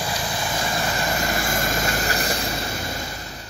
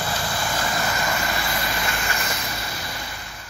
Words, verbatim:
(no speech)